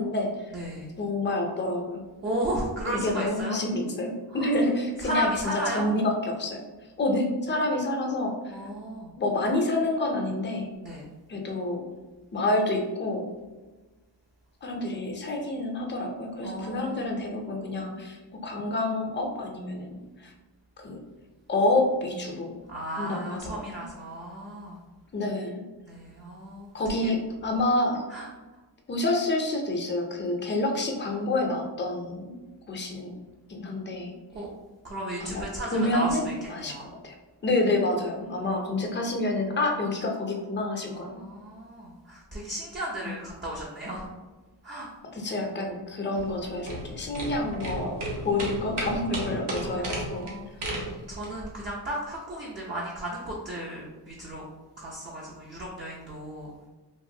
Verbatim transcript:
근데 네. 정말 없더라고요. 오, 그럴 수가 있어요? 있어요. 네. 사람이 진짜 잔디밖에 없어요. 어, 네. 사람이 살아서 어. 뭐 많이 사는 건 아닌데 네. 그래도 마을도 있고 사람들이 살기는 하더라고요. 그래서 어. 그 사람들은 대부분 그냥 뭐 관광업 아니면 그 어업 위주로 아, 섬이라서 네. 네. 어. 거기 아마 보셨을 수도 있어요. 그 갤럭시 광고에 나왔던 곳이긴 한데 어? 그럼 유튜브에 찾으면 나올 수도 있겠네요. 아실 것 같아요. 네네 맞아요. 아마 검색하시면은 아 여기가 거기구나 하실 거예요. 어, 되게 신기한 데를 갔다 오셨네요. 대체 약간 그런 거 좋아해서 이렇게 신기한 거 보는 거 그런 걸 좋아해가지고 저는 그냥 딱 한국인들 많이 가는 곳들 위주로 갔어가지고 유럽 여행도